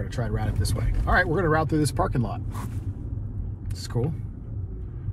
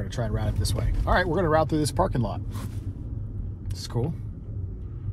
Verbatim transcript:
I'm gonna try and route it this way. All right, we're gonna route through this parking lot. This is cool.